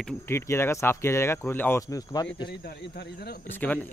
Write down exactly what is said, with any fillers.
treat किया जाएगा, साफ किया जाएगा क्रोज, और उसमें उसके बाद इधर इधर इधर इसके बाद